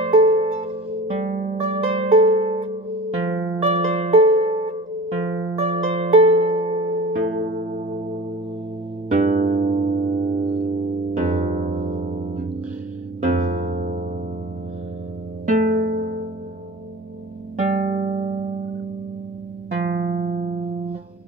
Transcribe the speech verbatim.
(no speech)